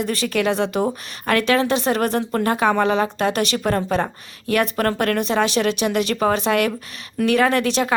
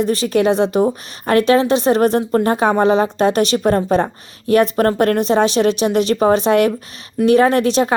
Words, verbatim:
दिवशी केला जातो आणि त्यानंतर सर्वजण पुन्हा कामाला लागतात अशी परंपरा. याच परंपरेनुसार आज शरदचंद्रजी पवार साहेब नीरा नदीच्या